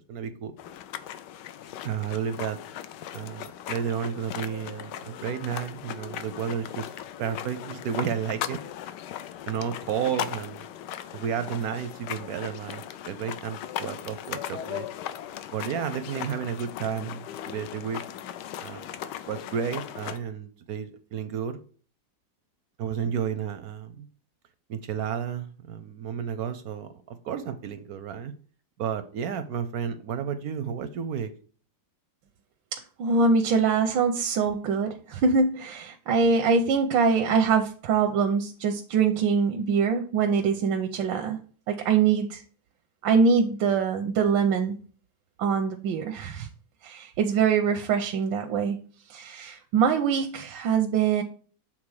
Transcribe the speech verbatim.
It's gonna be cool. Uh, I believe that uh, later on it's gonna be uh, a great night. You know, the weather is just perfect. It's the way I like it. You know, cold and we are the nights even better, man. A great time to work off the chocolate. But yeah, definitely having a good time. The, the week uh, was great, uh, and today is feeling good. I was enjoying a um, michelada a moment ago, so of course I'm feeling good, right? But yeah, my friend, what about you? How was your week? Oh, a michelada sounds so good. I I think I I have problems just drinking beer when it is in a michelada. Like I need I need the the lemon on the beer. It's very refreshing that way. My week has been